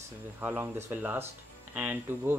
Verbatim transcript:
how long this will last. And to go